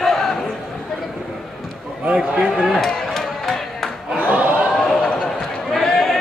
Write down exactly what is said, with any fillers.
Vai, que